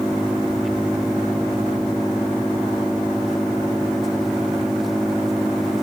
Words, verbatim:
(no speech)